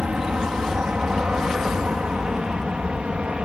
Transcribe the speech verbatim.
(no speech)